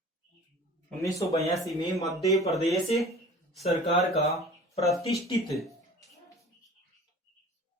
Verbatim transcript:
उन्नीस सौ बयासी में मध्य प्रदेश सरकार का प्रतिष्ठित